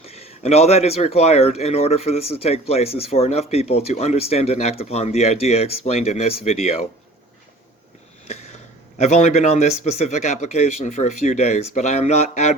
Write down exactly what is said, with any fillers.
And all that is required in order for this to take place is for enough people to understand and act upon the idea explained in this video. I've only been on this specific application for a few days, but I am not advocating